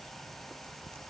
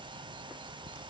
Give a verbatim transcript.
(no speech)